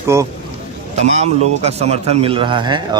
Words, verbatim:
को तमाम लोगों का समर्थन मिल रहा है।